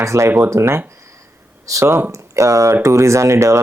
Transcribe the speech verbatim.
Cancel అయిపోతున్నాయి. So టూరిజాన్ని develop